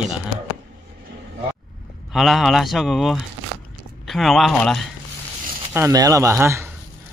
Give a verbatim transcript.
了哈。好了好了，小狗狗，坑上挖好了，把它埋了吧哈。